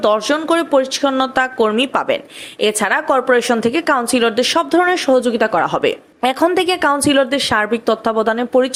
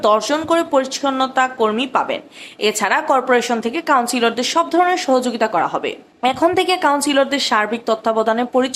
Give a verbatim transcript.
দশজন করে পরিচ্ছন্নতা কর্মী পাবেন। এছাড়া কর্পোরেশন থেকে কাউন্সিলরদের সব ধরনের সহযোগিতা করা হবে। এখন থেকে কাউন্সিলরদের সার্বিক তত্ত্বাবধানে